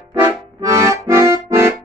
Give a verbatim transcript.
(no speech)